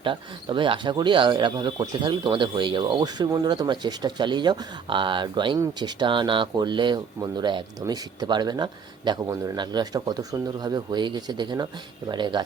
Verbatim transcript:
তবে আশা করি এরকমভাবে করতে থাকলে তোমাদের হয়ে যাবে। অবশ্যই বন্ধুরা তোমরা চেষ্টা চালিয়ে যাও, আর ড্রয়িং চেষ্টা না করলে বন্ধুরা একদমই শিখতে পারবে না। দেখো বন্ধুরা নারকেল গাছটা কত সুন্দরভাবে হয়ে গেছে, দেখে নাও। এবারে গাছ